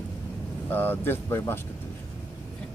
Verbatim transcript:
uh, death by musket.